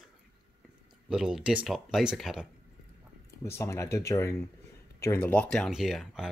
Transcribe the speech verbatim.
little desktop laser cutter. It was something I did during during the lockdown here. I